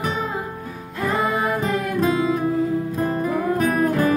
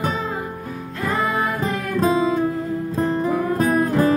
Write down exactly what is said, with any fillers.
(no speech)